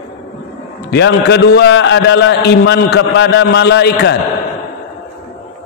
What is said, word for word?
Yang kedua adalah iman kepada malaikat.